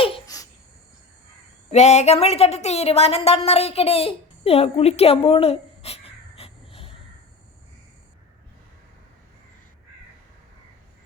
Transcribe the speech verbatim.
വേഗം വിളിച്ചിട്ട് തീരുമാനം എന്താണെന്ന് അറിയിക്കടേ. ഞാൻ കുളിക്കാൻ പോണ്.